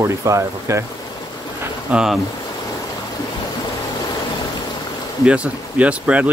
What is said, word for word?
forty-five, okay? Um, yes, yes, Bradley.